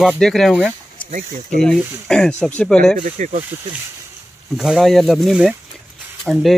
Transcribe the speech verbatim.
तो आप देख रहे होंगे कि सबसे पहले घड़ा या लबनी में अंडे